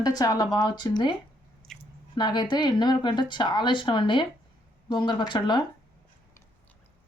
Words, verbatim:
అంటే చాలా బాగా వచ్చింది. నాకైతే ఎండుమిరపకాయ అంటే చాలా ఇష్టం అండి గోంగూర పచ్చడిలో.